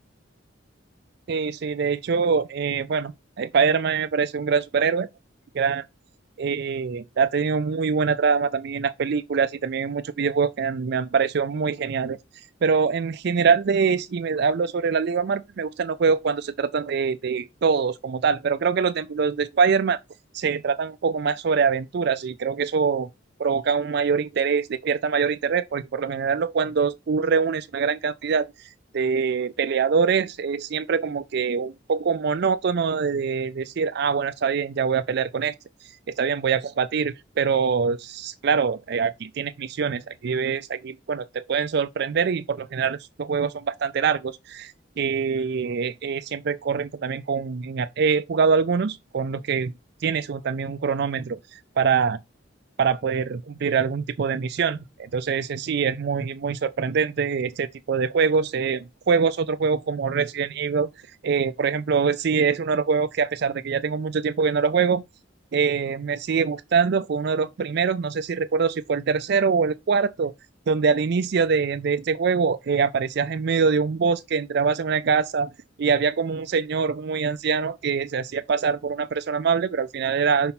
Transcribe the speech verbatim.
Sí, sí, de hecho, eh, bueno, Spider-Man me parece un gran superhéroe, gran, eh, ha tenido muy buena trama también en las películas y también en muchos videojuegos que han- me han parecido muy geniales. Pero en general, de, si me hablo sobre la Liga Marvel, me gustan los juegos cuando se tratan de, de todos como tal, pero creo que los de, los de Spider-Man se tratan un poco más sobre aventuras y creo que eso provoca un mayor interés, despierta mayor interés, porque por lo general los- cuando tú reúnes una gran cantidad de peleadores es siempre como que un poco monótono de, de decir, ah, bueno, está bien, ya voy a pelear con este, está bien, voy a combatir, pero s- claro, eh, aquí tienes misiones, aquí ves, aquí, bueno, te pueden sorprender y por lo general los los juegos son bastante largos, que eh, siempre corren con- también con, en- he jugado algunos con los que tienes un- también un cronómetro para para poder cumplir algún tipo de misión. Entonces, eh, sí, es muy, muy sorprendente este tipo de juegos. Eh, juegos, otros juegos como Resident Evil, eh, por ejemplo, sí, es uno de los juegos que a pesar de que ya tengo mucho tiempo que no lo juego, eh, me sigue gustando. Fue uno de los primeros, no sé si recuerdo si fue el tercero o el cuarto, donde al inicio de, de este juego eh, aparecías en medio de un bosque, entrabas en una casa y había como un señor muy anciano que se hacía pasar por una persona amable, pero al final era